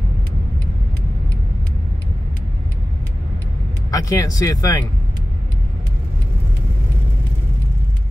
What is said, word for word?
I can't see a thing.